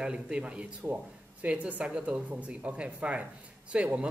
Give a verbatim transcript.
零对吗？也错，所以这三个都是风景。OK fine， 所以我们